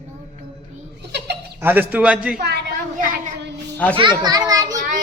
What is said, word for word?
આ દસ્તુ વાંચી આ શું લખો